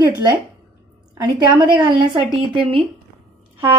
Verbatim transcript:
घेतलंय आणि त्यामध्ये घालण्यासाठी इथे मी हा